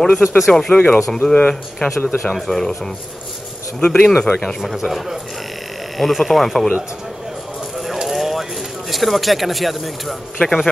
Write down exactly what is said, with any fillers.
Vad har du för specialfluga då som du är kanske lite känd för och som, som du brinner för kanske man kan säga då? Om du får ta en favorit. Ja, det skulle vara kläckande fjädermygg tror jag. Kläckande fjädermygg.